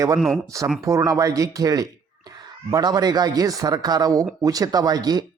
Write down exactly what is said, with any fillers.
ವನ್ನು ಸಂಪೂರ್ಣವಾಗಿ ಕೇಳಿ. ಬಡವರಿಗಾಗಿ ಸರ್ಕಾರವು ಉಚಿತವಾಗಿ